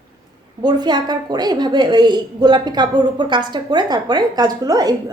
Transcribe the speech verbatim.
বরফি আকার করে এভাবে ওই গোলাপি কাপড়ের উপর কাজটা করে তারপরে কাজগুলো এই